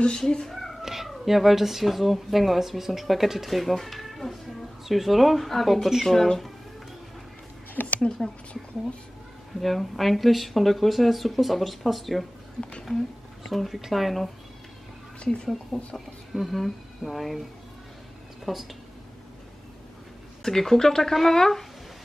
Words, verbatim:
Das schließt? Ja, weil das hier so länger ist, wie so ein Spaghetti-Träger. Süß, oder? Paw Patrol. Ist nicht noch zu groß? Ja, eigentlich von der Größe her ist es zu groß, aber das passt ihr. Okay. So irgendwie kleiner. Sieht voll groß aus. Mhm. Nein. Das passt. Hast du geguckt auf der Kamera?